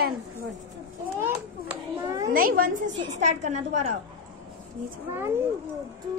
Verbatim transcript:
नहीं वन से स्टार्ट करना, दोबारा।